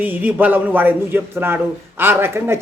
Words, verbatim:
ఇది బలంను వాడు ఎందుకు చెప్తున్నాడు? ఆ రకంగా